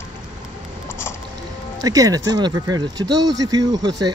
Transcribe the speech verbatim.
Again, it's similar prepared to those of you who say,